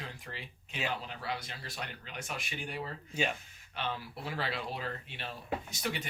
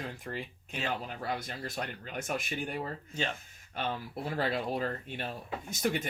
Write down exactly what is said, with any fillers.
two and three came yeah. out whenever I was younger, so I didn't realize how shitty they were. Yeah. Um, but whenever I got older, you know, you still get to